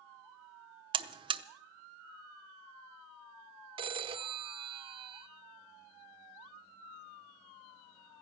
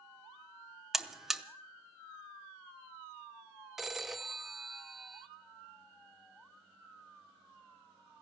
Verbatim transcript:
(no speech)